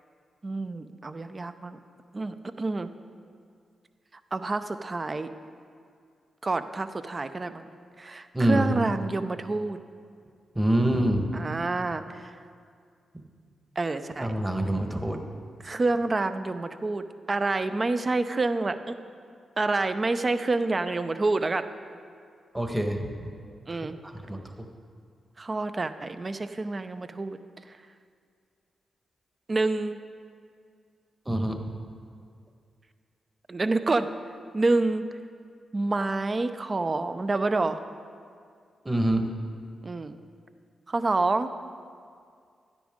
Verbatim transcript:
อืมเอายากๆบ้างอืมเอาภาคสุดท้ายก่อนภาคสุดท้ายก็ได้มั้งอืเครื่องรางมยมทูตอืมอ่าเออใช่ เครื่องรางยมทูตเครื่องรางยมทูตอะไรไม่ใช่เครื่องละอึ๊ะอะไรไม่ใช่เครื่องยางยมทูตแล้วกันโอเคเคอืมรื่องรางยมทูตข้อใดไม่ใช่เครื่องรางยมทูตหนึ่งอือฮึเดี๋ยวนึกก่อนหนึ่งไม้ของดัมเบิลดอร์อือฮึอืมข้อสอง